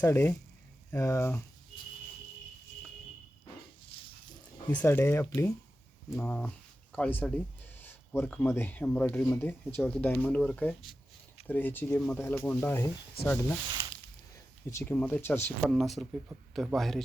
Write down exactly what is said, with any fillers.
साढ़े ही साडी आहे आपली काळी साडी वर्कमध्ये एम्ब्रॉयडरीमध्ये, ह्याच्यावरती डायमंड वर्क आहे. तर ह्याची किंमत ह्याला गोंडा आहे साडीला, ह्याची किंमत आहे चारशे पन्नास रुपये फक्त बाहेर.